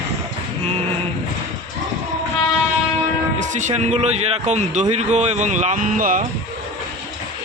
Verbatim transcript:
স্টেশনগুলো যেরকম দৈর্ঘ্য এবং লম্বা